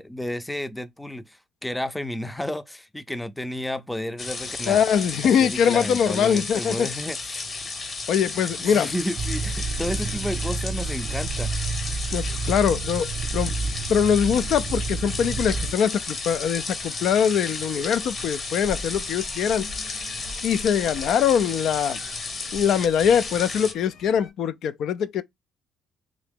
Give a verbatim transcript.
de ese Deadpool que era afeminado y que no tenía poder de Ah, sí, regeneración y que era que vato normal. lamentablemente muere. Oye, pues mira, Sí, sí, todo ese tipo de cosas nos encanta. no, claro, no, no, pero nos gusta porque son películas que están desacopla- desacopladas del universo, pues pueden hacer lo que ellos quieran. Y se ganaron la, la medalla de poder hacer lo que ellos quieran, porque acuérdate que